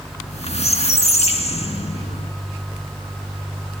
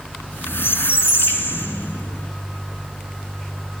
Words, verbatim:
(no speech)